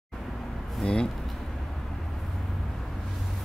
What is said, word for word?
นี้